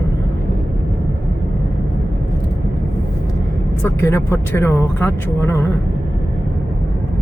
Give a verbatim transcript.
さっきね、ポテト買っちゃうな。